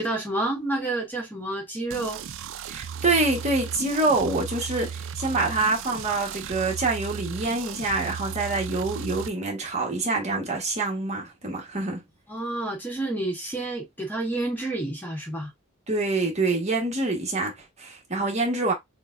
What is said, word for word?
到什么那个叫什么鸡肉？对对，鸡肉我就是先把它放到这个酱油里腌一下，然后再在油油里面炒一下，这样比较香嘛，对吗？哦，就是你先给它腌制一下是吧？对对，腌制一下，然后腌制完